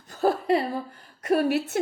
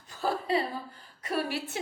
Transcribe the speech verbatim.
뭐래 뭐 그 미친